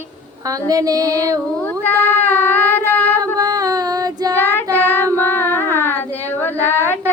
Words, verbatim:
अंगने उतार जटा महादेव लाट